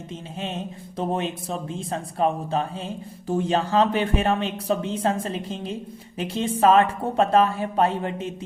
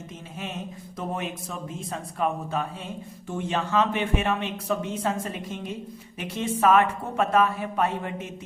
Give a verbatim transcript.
तीन है तो वो एक सौ बीस अंश का होता है। तो यहाँ पे फिर हम एक सौ बीस अंश लिखेंगे। देखिए साठ को पता है पाई बटे